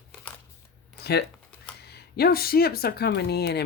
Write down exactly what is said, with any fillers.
Your ships are coming in and